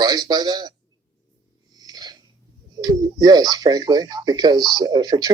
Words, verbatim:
surprised by that? Yes, frankly, because uh, for two